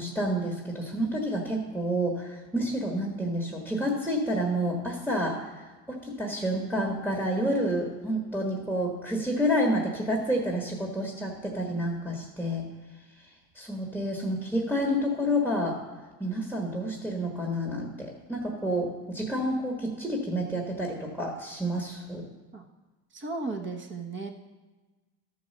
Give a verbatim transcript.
したんですけど、その時が結構むしろ何て言うんでしょう、気がついたらもう朝起きた瞬間から夜本当にこうくじぐらいまで気がついたら仕事しちゃってたりなんかして、そうでその切り替えのところが皆さんどうしてるのかななんて、なんかこう時間をこうきっちり決めてやってたりとかします？あ、そうですね。